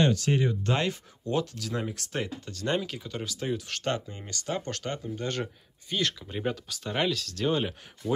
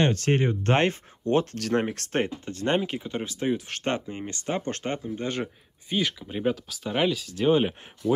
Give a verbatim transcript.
Серию Dive от Dynamic State. Это динамики, которые встают в штатные места по штатным даже фишкам. Ребята постарались и сделали очень